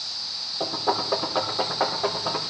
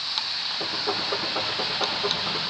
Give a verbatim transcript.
(no speech)